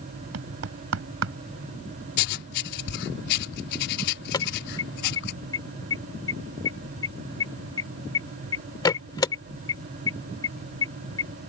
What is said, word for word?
(no speech)